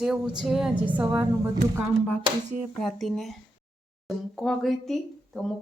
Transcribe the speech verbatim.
જેવું છે હજી સવારનું બધું કામ બાકી છે. પ્રાતિને મૂકવા ગઈ હતી તો